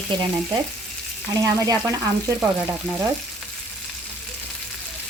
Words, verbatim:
केल्यानंतर आणि ह्यामध्ये आपण आमचूर पावडर टाकणार आहोत.